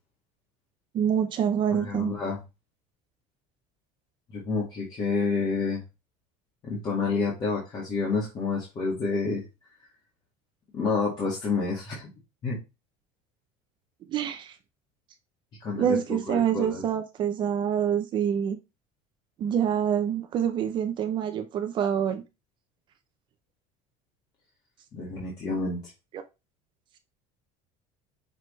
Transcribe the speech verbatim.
Mucha vuelta. ¿Verdad? Yo como que quedé en tonalidad de vacaciones como después de, no, todo este mes. Y con ese Es que poco este de mes cosas. está pesado, sí. Ya, suficiente mayo, por favor. Definitivamente.